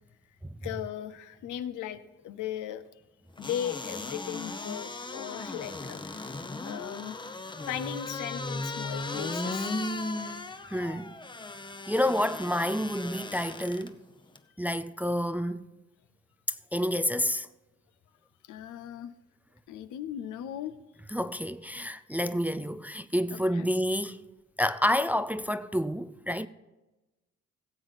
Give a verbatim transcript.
the named like the day everything good, or like uh, finding strength in small places. You know what mine would be title? Like, um, any guesses? uh, I think no. Okay, let me tell you. It would Okay. be, uh, I opted for two, right?